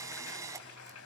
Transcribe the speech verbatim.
(no speech)